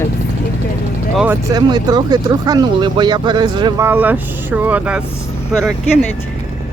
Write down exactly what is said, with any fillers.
О, це ми трохи труханули, бо я переживала, що нас перекинуть.